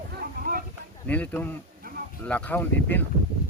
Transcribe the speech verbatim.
Nini tum lakaw dipin